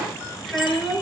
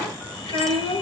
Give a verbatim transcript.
Hello.